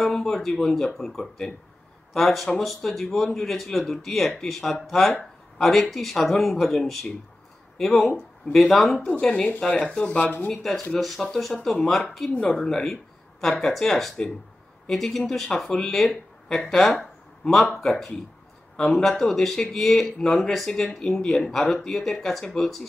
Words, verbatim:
নম্বর জীবনযাপন করতেন। তার সমস্ত জীবন জুড়ে ছিল দুটি, একটি সাধ্যায় আর একটি সাধন ভজনশীল। এবং বেদান্ত জ্ঞানে তার এত বাগ্মিতা ছিল, শত শত মার্কিন নরনারী তার কাছে আসতেন। এটি কিন্তু সাফল্যের একটা মাপকাঠি। আমরা তো দেশে গিয়ে নন রেসিডেন্ট ইন্ডিয়ান ভারতীয়দের কাছে বলছি